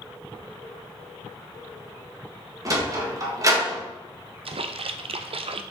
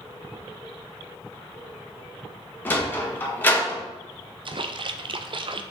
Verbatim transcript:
(no speech)